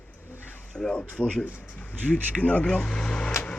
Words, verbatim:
Ja otworzę drzwiczki, nagram.